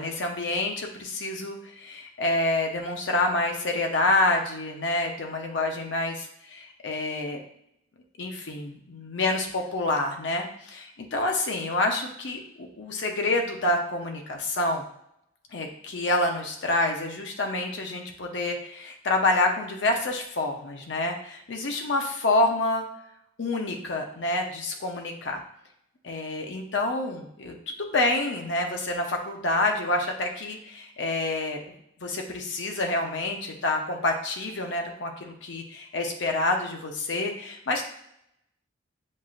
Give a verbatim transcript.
Nesse ambiente eu preciso, eh, demonstrar mais seriedade, né, ter uma linguagem mais, eh, enfim, menos popular, né. Então, assim, eu acho que o o segredo da comunicação, eh, que ela nos traz é justamente a gente poder trabalhar com diversas formas, né. Não existe uma forma única, né, de se comunicar. Eh, então, eu tudo bem, né, você na faculdade, eu acho até que, eh, você precisa realmente estar compatível, né, com aquilo que é esperado de você, mas